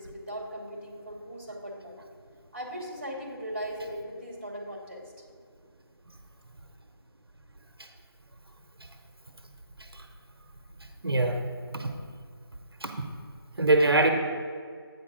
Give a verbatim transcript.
without competing for who's up and down. I wish society would realize that empathy is not a contest. Yeah. And then adding